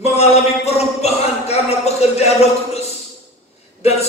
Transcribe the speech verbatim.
mengalami perubahan karena pekerjaan Roh Kudus. Dan